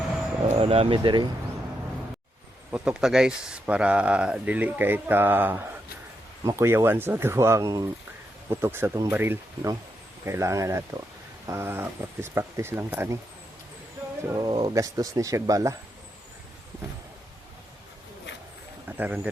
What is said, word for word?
So, nami diri. Putok ta guys para dili kay ta makuyawan sa tuwang putok sa tong baril, no? Kailangan nato uh, practice practice lang tani. So gastos ni siya bala. Ataron